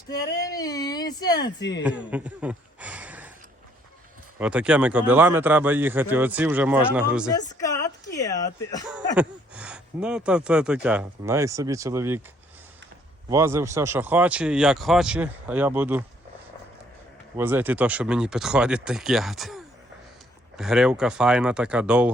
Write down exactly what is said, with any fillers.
Три місяці. Отакими кобилами треба їхати, оці вже можна грузити. Це скатки, а ти... Ну, то це таке. Най собі чоловік возив все, що хоче, як хоче, а я буду возити те, що мені підходить, таке. Гривка файна, така довга.